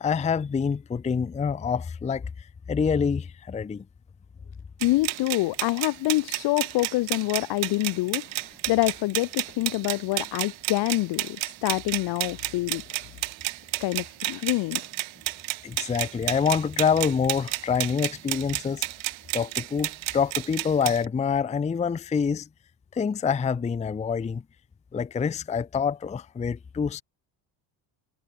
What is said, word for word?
I have been putting uh, off, like really ready. Me too. I have been so focused on what I didn't do that I forget to think about what I can do. Starting now feels kind of freeing. Exactly. I want to travel more, try new experiences, talk to po- talk to people I admire, and even face things I have been avoiding, like risk I thought were too.